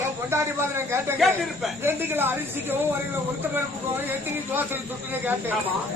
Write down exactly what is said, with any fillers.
கொண்டாடி பார்த்து நான் கேட்டேன் கேட்டிருப்பேன். ரெண்டு கிலோ அரிசிக்கும் ஒரு கிலோ உளுத்த பருப்புக்கும் எத்தனை தோசை சுட்டுன்னு கேட்டேன்.